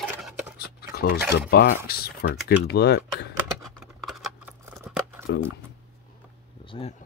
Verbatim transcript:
Let's close the box for good luck. Boom. That's it.